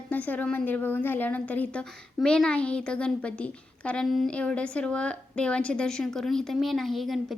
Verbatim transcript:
सर्व मंदिर बघून झाल्यानंतर इथं मेन आहे इथं गणपती, कारण एवढं सर्व देवांचे दर्शन करून इथं मेन आहे गणपती.